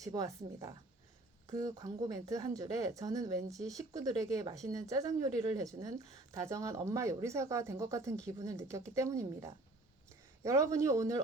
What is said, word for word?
집어왔습니다. 그 광고 멘트 한 줄에 저는 왠지 식구들에게 맛있는 짜장 요리를 해주는 다정한 엄마 요리사가 된 것 같은 기분을 느꼈기 때문입니다. 여러분이 오늘